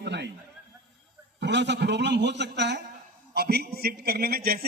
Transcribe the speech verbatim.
इतना ही थोड़ा सा प्रॉब्लम हो सकता है अभी शिफ्ट करने में, जैसे